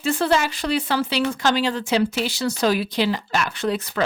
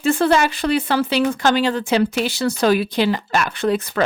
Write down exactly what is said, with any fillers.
this is actually some things coming as a temptation, so you can actually express